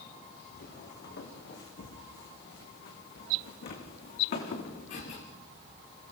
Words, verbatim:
(no speech)